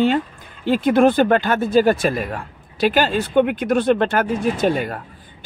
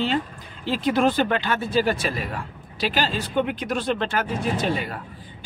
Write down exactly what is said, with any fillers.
ये किधरों से बैठा दीजिएगा चलेगा, ठीक है। इसको भी किधरों से बैठा दीजिए चलेगा।